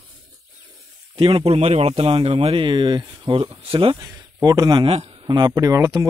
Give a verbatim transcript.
தீவனப்புல் மாதிரி வளர்த்தலாங்கிற மாதிரி ஒரு சில போட்டிருந்தாங்க. ஆனால் அப்படி வளர்த்தும்